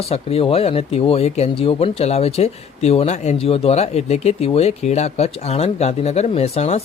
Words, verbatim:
સક્રિય હોય અને તેઓ એક એનજીઓ પણ ચલાવે છે તેઓના એનજીઓ દ્વારા, એટલે કે તેઓએ ખેડા, કચ્છ, આણંદ, ગાંધીનગર, મહેસાણા,